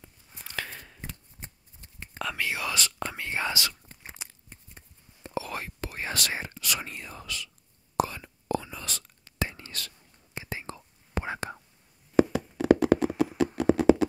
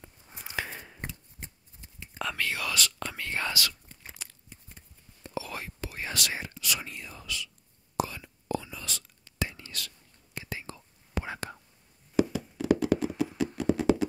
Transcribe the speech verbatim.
Amigos, amigas, hoy voy a hacer sonidos con unos tenis que tengo por acá.